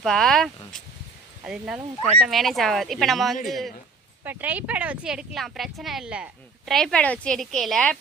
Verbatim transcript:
இருக்குப்பா, அது இருந்தாலும் கரெக்டாக மேனேஜ் ஆகாது. இப்போ நம்ம வந்து இப்போ ட்ரைபேடை வச்சு எடுக்கலாம், பிரச்சனை இல்லை. ட்ரைபேடை வச்சு எடுக்கல